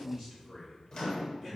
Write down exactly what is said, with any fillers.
least afraid.